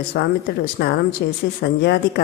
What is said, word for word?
విశ్వామిత్రుడు స్నానం చేసి సంధ్యాది